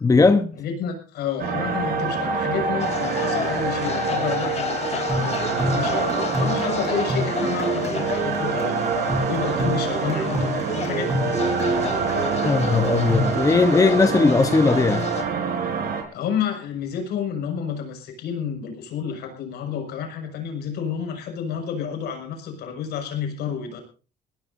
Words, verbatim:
بجد؟ حاجتنا آه، حضرتك ما بتكتبش حاجتنا ما بتسيبهاش في درجات مش مهما حصل أي شيء إحنا بنفضل نمشي ونعمل كل حاجاتنا. يا نهار أبيض، إيه إيه الناس الأصيلة دي يعني؟ هم ميزتهم ان هم متمسكين بالاصول لحد النهارده، وكمان حاجه تانية ميزتهم ان هم لحد النهارده بيقعدوا على نفس الترابيزه عشان يفطروا ويتغدوا.